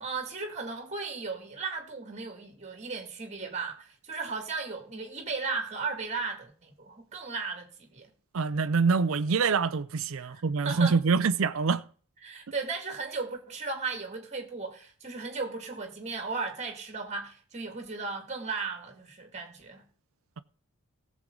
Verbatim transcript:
啊，其实可能会有一辣度，可能有一有一点区别吧，就是好像有那个一倍辣和二倍辣的那种更辣的级别。啊，那那那我一味辣都不行，后面我就不用想了。对，但是很久不吃的话也会退步，就是很久不吃火鸡面，偶尔再吃的话，就也会觉得更辣了，就是感觉。